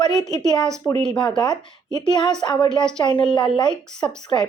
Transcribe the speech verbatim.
त्वरित इतिहास पुढील भागात. इतिहास आवडल्यास चॅनलला लाईक, सबस्क्राईब